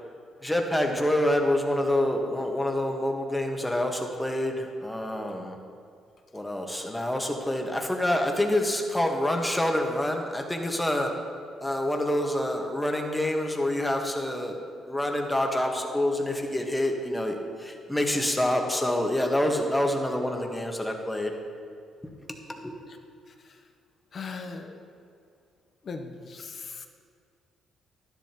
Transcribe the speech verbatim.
Jetpack Joyride was one of the one of the mobile games that I also played. Um, what else? And I also played. I forgot. I think it's called Run Sheldon Run. I think it's a uh, one of those uh, running games where you have to run and dodge obstacles, and if you get hit, you know, it makes you stop. So yeah, that was that was another one of the games that I played.